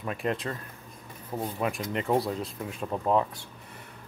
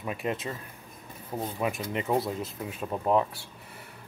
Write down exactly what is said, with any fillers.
My catcher full of a bunch of nickels. I just finished up a box.